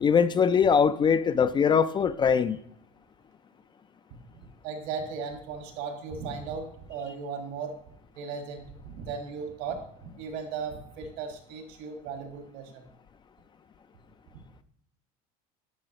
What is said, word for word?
eventually outweighed the fear of uh, trying. Exactly, and from start you find out uh, you are more realized than you thought. Even the filters teach you valuable lesson.